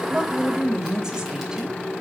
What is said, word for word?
What road will movements is taking?